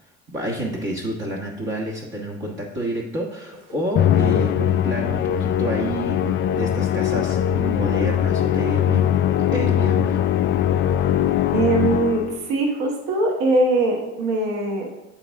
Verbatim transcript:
Hay gente que disfruta la naturaleza, tener un contacto directo, o eh, un plan un poquito ahí de estas casas modernas o de Airbnb. Em, sí, justo eh, me,